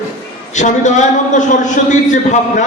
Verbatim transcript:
স্বামী দয়ানন্দ সরস্বতীর যে ভাবনা